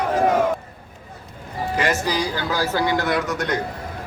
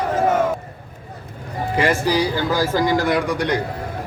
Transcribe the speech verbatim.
K S T employees സംഘിന്റെ നേതൃത്വത്തിൽ